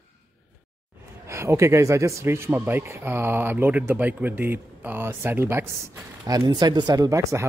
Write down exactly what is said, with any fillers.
Okay guys, I just reached my bike. uh, I've loaded the bike with the uh, saddlebags, and inside the saddlebags I have